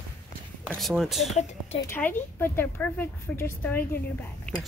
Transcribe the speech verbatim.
Excellent. They're, but they're tiny, but they're perfect for just throwing in your bag.